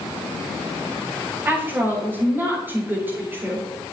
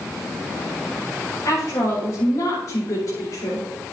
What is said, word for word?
After all, it was not too good to be true.